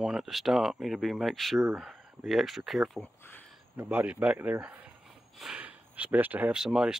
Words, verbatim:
One at the stump, need to be make sure, be extra careful nobody's back there. It's best to have somebody